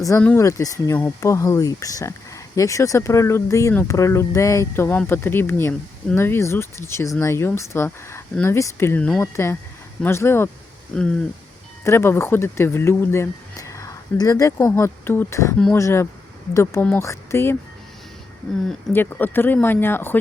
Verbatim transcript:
зануритись в нього поглибше. Якщо це про людину, про людей, то вам потрібні нові зустрічі, знайомства, нові спільноти. Можливо, треба виходити в люди. Для декого тут може допомогти як отримання хоч